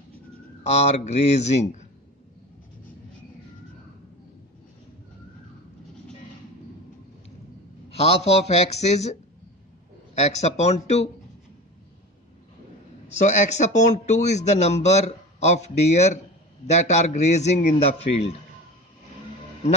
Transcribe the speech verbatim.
are grazing. Half of x is x upon two. So x upon two is the number of deer that are grazing in the field.